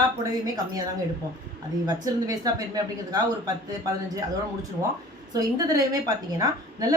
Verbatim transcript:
புடவையுமே கம்மியாக தாங்க எடுப்போம். அது வச்சிருந்து வேஸ்ட்டாக போயிருமே அப்படிங்கிறதுக்காக ஒரு பத்து பதினஞ்சு அதோட முடிச்சிருவோம். ஸோ இந்த தடவையுமே பார்த்தீங்கன்னா நல்ல